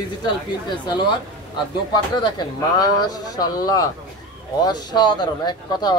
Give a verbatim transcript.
digital প্রিন্টের সালোয়ার আর দোপাট্টা দেখেন মাশাআল্লাহ অসাধারণ এক কথা